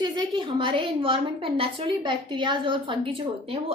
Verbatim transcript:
चीज़ है कि हमारे इन्वायरमेंट में नेचुरली बैक्टीरियाज और फंगी जो होते हैं वो